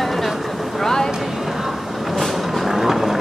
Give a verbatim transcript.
Driving.